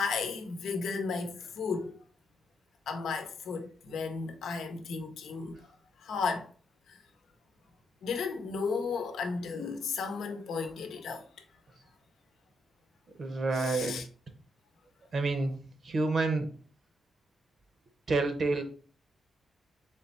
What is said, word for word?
I wiggle my foot, uh, my foot when I am thinking hard. Didn't know until someone pointed it out. Right. I mean, human telltale